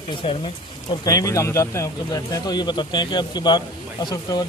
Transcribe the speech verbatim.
के शहर में और कहीं भी हम जाते हैं बैठते हैं तो ये बताते हैं कि अब की बार असद